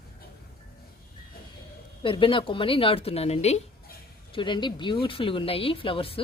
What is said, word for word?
Verbena కొమ్మని నాటుతున్నానండి. చూడండి బ్యూటిఫుల్గా ఉన్నాయి ఫ్లవర్స్.